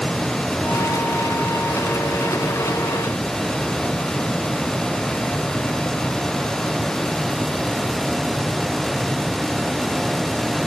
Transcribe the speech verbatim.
(no speech)